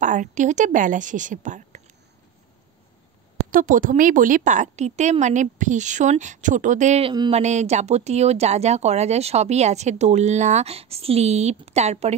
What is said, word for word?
পার্কটি হচ্ছে বেলা শেষে পার্ক। তো প্রথমেই বলি পার্কটিতে মানে ভীষণ ছোটদের মানে যাবতীয় যা যা করা যায় সবই আছে, দোলনা, স্লিপ, তারপরে